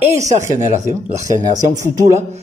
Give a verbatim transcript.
esa generación, la generación futura,